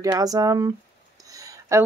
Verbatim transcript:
orgasm. I